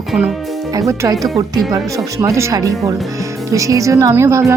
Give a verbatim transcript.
কখনো, একবার ট্রাই তো করতেই পারো, সবসময় তো শাড়িই পরো। তো সেই জন্য আমিও ভাবলাম